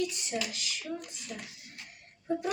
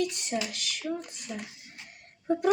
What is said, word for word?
Дивіться, що це? Ви